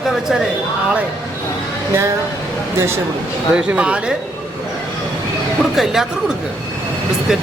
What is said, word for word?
വെച്ചാലേ ആളെ ഞാൻ ദേഷ്യം ദേഷ്യം പാല് കൊടുക്കുക, ഇല്ലാത്തവർ കൊടുക്കുക. ബിസ്ക്കറ്റ്